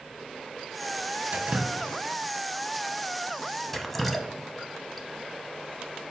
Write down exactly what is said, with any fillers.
(no speech)